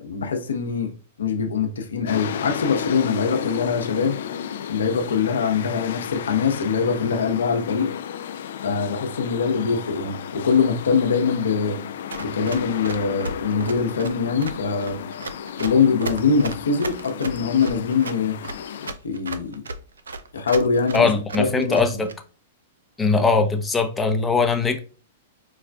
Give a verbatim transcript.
باحس إني مش بيبقوا متفقين أوي، عكس برشلونة اللعيبة كلّها شباب، اللعيبة كلّها عندها نفس الحماس، اللعيبة كلّها قلبها على الفريق، فباحس إن ده اللي بيفرق يعني، وكلّه مهتم دايمًا ب بكلام ال المدير الفني يعني، فكلّهم بيبقوا نازلين ينفذوا أكتر من ما هُم نازلين ي ي يحاولوا يعني آه، أنا فهمت قصدك، إن آه بالضبط، اللي هو أنا النجم